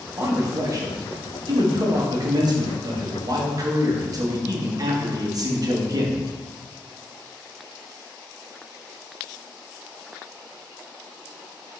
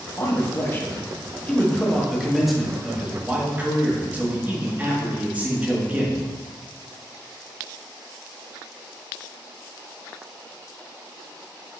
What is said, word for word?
On reflection, he would put off the commencement of his wild career until the evening after he had seen Joe again.